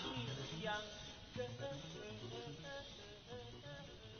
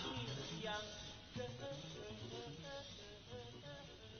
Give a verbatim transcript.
像个